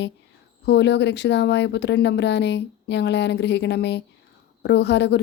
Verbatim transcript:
ഭൂലോക രക്ഷിതാവായ പുത്രൻ തമ്പുരാനെ ഞങ്ങളെ അനുഗ്രഹിക്കണമേ. റൂഹായുടെ